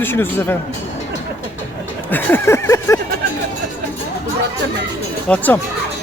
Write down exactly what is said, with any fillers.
düşünüyorsunuz efendim? Atacağım.